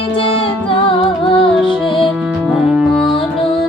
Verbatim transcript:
যেতে আসে